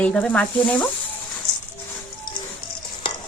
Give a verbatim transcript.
এইভাবে মাখিয়ে নেব।